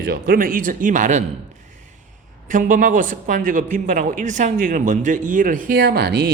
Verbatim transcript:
되죠. 그러면 이, 이 말은 평범하고 습관적이고 빈번하고 일상적인 걸 먼저 이해를 해야만이